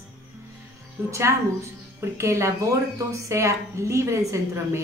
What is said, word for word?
Luchamos porque el aborto sea libre en Centroamérica.